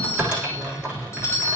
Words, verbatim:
(no speech)